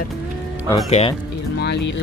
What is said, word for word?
Ok. Il Mali